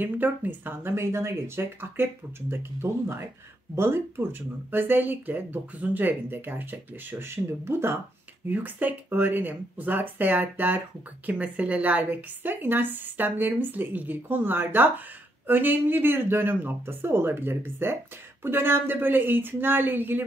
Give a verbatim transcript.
yirmi dört Nisan'da meydana gelecek Akrep Burcu'ndaki Dolunay Balık Burcu'nun özellikle dokuzuncu evinde gerçekleşiyor. Şimdi bu da yüksek öğrenim, uzak seyahatler, hukuki meseleler ve kişisel inanç sistemlerimizle ilgili konularda önemli bir dönüm noktası olabilir bize. Bu dönemde böyle eğitimlerle ilgili